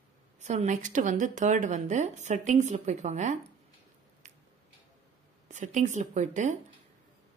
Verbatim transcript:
So next வந்து third வந்து செட்டிங்ஸில் போய்க்குவாங்க. செட்டிங்ஸில் போயிட்டு